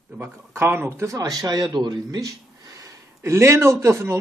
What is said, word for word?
Bak K noktası aşağıya doğru inmiş. L noktasının